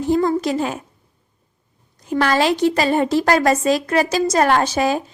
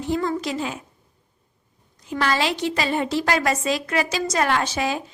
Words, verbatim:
ही मुमकिन है। हिमालय की तलहटी पर बसे कृत्रिम जलाशय